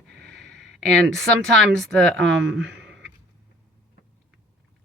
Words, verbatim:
And sometimes the um,